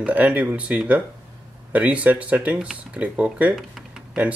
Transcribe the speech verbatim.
In the end you will see the reset settings. Click OK and